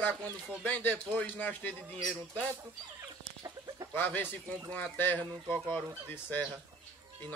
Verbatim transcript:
Para quando for bem depois, nós ter de dinheiro um tanto, para ver se compra uma terra num cocoruto de serra.